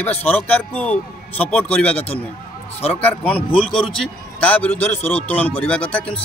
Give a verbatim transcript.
सरकार को सपोर्ट करने कथा नुहे सरकार कौन भूल करुच्ची ता विरुद्ध स्वर उत्तोलन करने कथा।